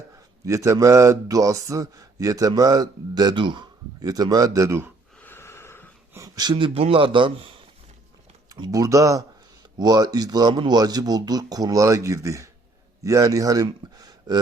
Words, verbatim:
yetemeddu aslı yetemeddedu. Yetemeddedu. Şimdi bunlardan burada idgamın vacip olduğu konulara girdi. Yani hani